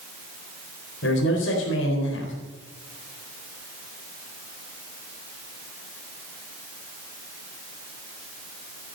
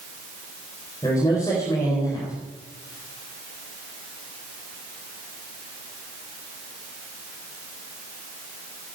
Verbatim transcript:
There is no such man in the house.